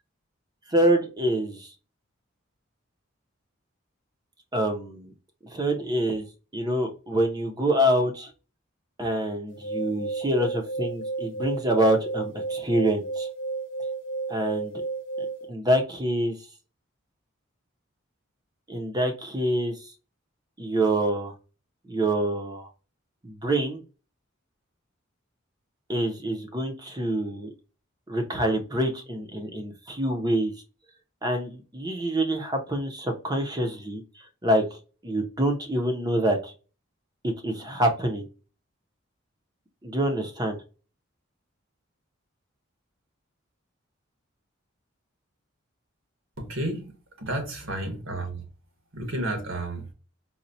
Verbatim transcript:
Third is um third is you know when you go out and you see a lot of things, it brings about um experience, and in that case in that case your your brain is is going to recalibrate in in in few ways, and this usually happens subconsciously, like you don't even know that it is happening. Do you understand? Okay, that's fine. Um, looking at um